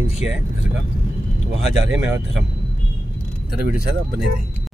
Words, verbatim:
किया है घर का, तो वहाँ जा रहे हैं मैं और धर्म। तेरा वीडियो शायद आप बने थे।